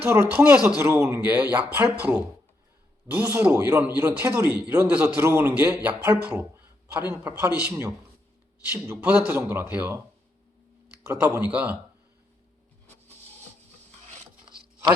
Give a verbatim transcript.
필터를 통해서 들어오는 게 약 팔 퍼센트, 누수로 이런 이런 테두리 이런 데서 들어오는 게 약 팔 퍼센트, 팔이는 팔, 팔이 십육, 십육 퍼센트 정도나 돼요. 그렇다 보니까